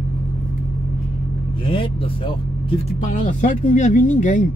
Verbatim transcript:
Gente do céu, tive que parar na sorte que não ia vir ninguém.